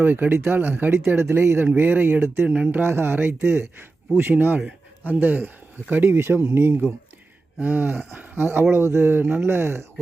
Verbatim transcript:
கடித்தால் அந்த கடித்த இடத்திலே இதன் வேரை எடுத்து நன்றாக அரைத்து பூசினால் அந்த கடி விஷம் நீங்கும். அவ்வளவு நல்ல